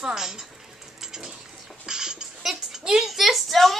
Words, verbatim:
fun. It's you just so